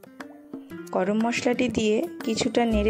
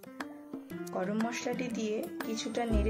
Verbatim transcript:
গরম মশলাটি দিয়ে কিছুটা নেড়ে